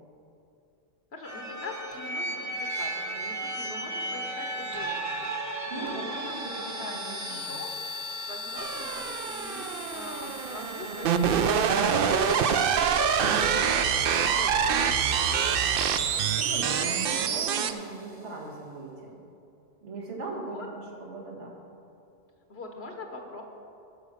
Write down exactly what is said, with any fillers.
Хорошо, у пятнадцати минут будет достаточно. Ну, в смысле, мы можем поискать какие-то. Ну, стараемся выйти. Не всегда, но бывает, что погода, да. Вот, можно попробовать.